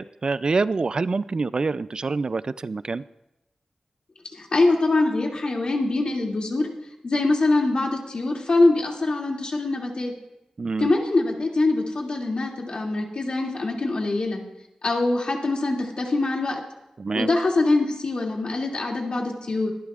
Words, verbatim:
فغيابه هل ممكن يغير انتشار النباتات في المكان؟ أيوة طبعا غياب حيوان بينقل البذور زي مثلا بعض الطيور فعلا بيأثر على انتشار النباتات. امم. كمان النباتات يعني بتفضل إنها تبقى مركزة يعني في أماكن قليلة أو حتى مثلا تختفي مع الوقت، وده تمام. حصل يعني في سيوة لما قلت أعداد بعض الطيور.